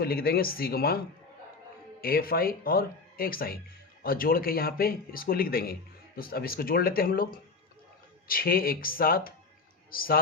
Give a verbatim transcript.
तो लिख देंगे सिग्मा एफ आई और एक्स आई और जोड़ के यहाँ पे इसको लिख देंगे। तो अब इसको जोड़ लेते हैं हम लोग, छः एक सात सात